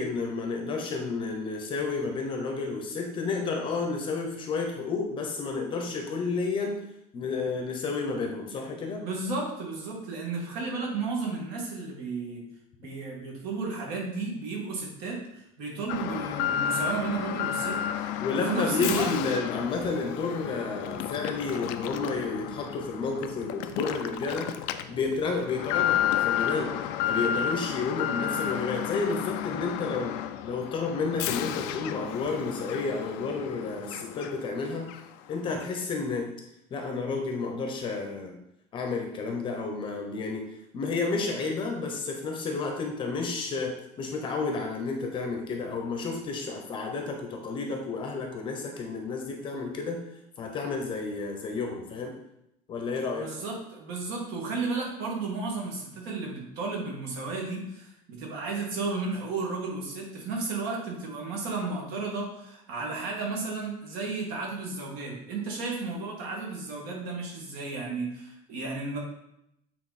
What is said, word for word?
إن ما نقدرش ن نساوي ما بين الراجل والست، نقدر آه نساوي في شوية حقوق، بس ما نقدرش كليًا ن نساوي ما بينهم، صح كده؟ بالضبط، بالضبط، لإن خلّي بالك معظم الناس اللي بي بي بيطلبوا الحاجات دي بيبقوا ستات بيطالبوا بال بالمساواة بين الراجل والست، ولمّا وفي نفس الوقت بييجي ال عامةً الدور فعلي وإن هم يتحطوا في الموقف ويبقوا في دور الرجالة بيتر بيتراجعوا خلّي بالك، ما بيقدروش يقوموا بنفس الواجبات، زي بالضبط إن أنت لو لو اتطلب منك إن أنت تقوم بأدوار نسائية أو أدوار الستات بتعملها، أنت هتحس إن لأ أنا راجل ما أقدرش أعمل الكلام ده، أو ما يعني ما هي مش عيبة، بس في نفس الوقت أنت مش مش متعود على إن أنت تعمل كده، أو ما شُفتش في عاداتك وتقاليدك وأهلك وناسك إن الناس دي بتعمل كده، فهتعمل زي زيهم، فاهم؟ والّا إيه رأيك؟ بالضبط، بالضبط، وخلّي بالك برضه معظم الستات اللي بتطالب بالمساواة دي بتبقى عايزة تساوي ما بين حقوق الراجل والست، في نفس الوقت بتبقى مثلًا معترضة على حاجة مثلًا زي تعدد الزوجات، أنت شايف موضوع تعدد الزوجات ده ماشي إزاي؟ يعني يعني إن